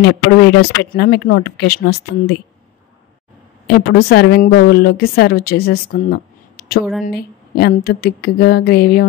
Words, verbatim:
నేను ఎప్పుడు వీడియోస్ పెట్టినా మీకు నోటిఫికేషన్ వస్తుంది. ఇప్పుడు సర్వింగ్ బౌల్లోకి సర్వ్ చేసేసుకుందాం. చూడండి ఎంత థిక్గా గ్రేవీ